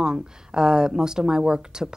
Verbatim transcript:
Uh, most of my work took